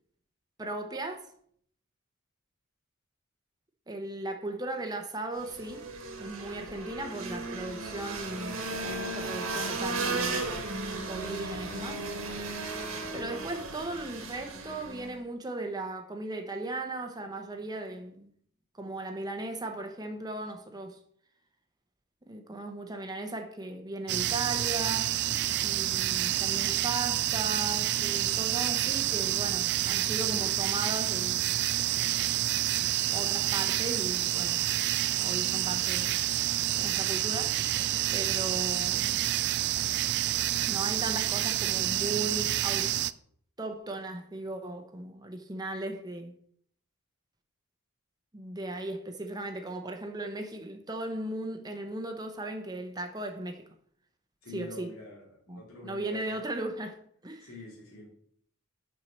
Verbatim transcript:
propias. El- la cultura del asado, sí, es muy argentina por la producción, en esta producción de carne bovina y demás. Pero después todo el resto viene mucho de la comida italiana, o sea, la mayoría de, como la milanesa, por ejemplo, nosotros eh, comemos mucha milanesa que viene de Italia, y también pastas y cosas así que, bueno, han sido como tomadas de otras partes y, bueno, hoy son parte de nuestra cultura, pero no hay tantas cosas como muy autóctonas, digo, como originales de, de ahí específicamente, como por ejemplo en México, todo el mundo, en el mundo todos saben que el taco es de México, sí Sí, o no, sí, mira, no no te lo voy no a viene negar. de otro lugar. Sí, sí, sí.